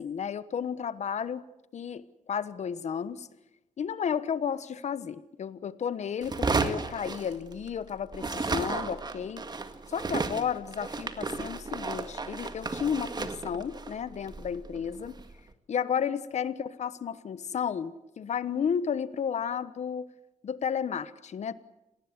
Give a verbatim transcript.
né? Eu estou num trabalho que quase dois anos e não é o que eu gosto de fazer. Eu, eu tô nele porque eu caí ali, eu estava precisando, ok. Só que agora o desafio está sendo o seguinte, ele, eu tinha uma função, né, dentro da empresa e agora eles querem que eu faça uma função que vai muito ali para o lado do telemarketing, né?